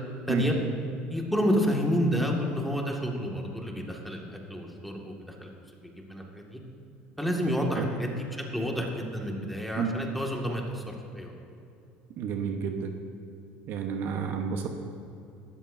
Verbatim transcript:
تانية يكونوا متفهمين ده، وإن هو ده شغله برضه اللي بيدخّل الأكل والشرب وبيدخّل الفلوس اللي بيجيب منها الحاجات دي، فلازم يوضّح الحاجات دي بشكل واضح جدًا من البداية عشان التوازن ده ما يتأثّرش في أي وقت. جميل جدًا، يعني أنا انبسطت